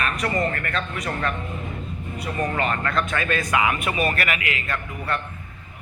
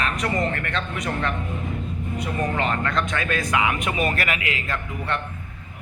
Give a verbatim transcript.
สามชั่วโมงเห็นไหมครับคุณผู้ชมครับชั่วโมงหลอดนะครับใช้ไปสามชั่วโมงแค่นั้นเองครับดูครับ